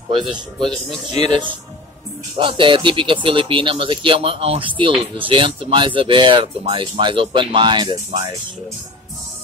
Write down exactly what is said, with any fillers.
Coisas, coisas muito giras. Pronto, é a típica filipina, mas aqui é, uma, é um estilo de gente mais aberto, mais, mais open-minded, mais...